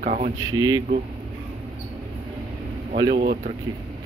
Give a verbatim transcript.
Carro antigo. Olha o outro aqui.